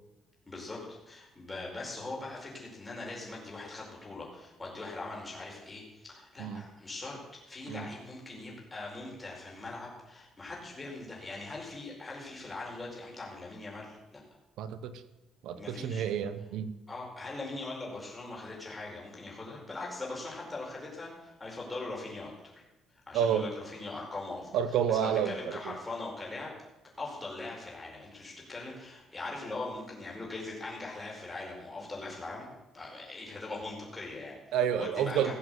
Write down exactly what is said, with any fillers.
بالضبط. ب بس هو بقى فكرة إن أنا لازم أدّي واحد خَد بطولة، وأدّي واحد عمل مش عارف إيه، لأ، إمم، مش شرط. في إمم، لعيب ممكن يبقى مُمتع في الملعب، ما حدش بيعمل ده. يعني هل في هل في في العالم دلوقتي أمتع من لامين يامال؟ لأ، ما أعتقدش، ما ما أعتقدش فيش. نهائيًا، إمم، آه، هل لامين يامال لو برشلونة ما خدتش حاجة ممكن ياخدها؟ بالعكس، ده برشلونة حتى لو خدتها هيفضّلوا رافينيا أكتر، عشان يقول لك آه، رافينيا أرقامه أفضل. أرقامه بس لو أعلى هتتكلم ومش عارف إيه، كحرفنة وكلاعب، أفضل لاعب في العالم. أنت مش بتتكلم، عارف اللي هو ممكن يعملوا جايزة أنجح لاعب في العالم وأفضل لاعب في العالم، آآ، هتبقى منطقية يعني، أيوه، أيوه، ودي بقى أفضل